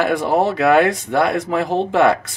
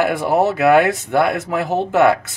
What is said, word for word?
That is all, guys. That is my holdbacks.